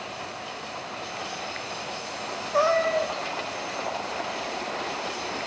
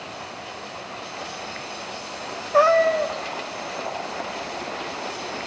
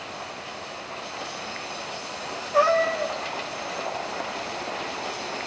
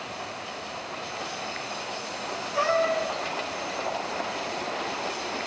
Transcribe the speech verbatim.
(no speech)